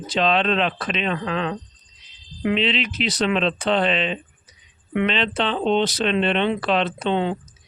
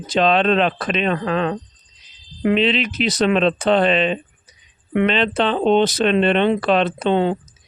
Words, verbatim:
ਵਿਚਾਰ ਰੱਖ ਰਿਹਾ ਹਾਂ। ਮੇਰੀ ਕੀ ਸਮਰੱਥਾ ਹੈ? ਮੈਂ ਤਾਂ ਉਸ ਨਿਰੰਕਾਰ ਤੋਂ